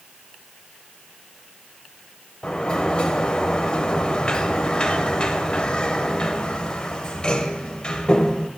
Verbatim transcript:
(no speech)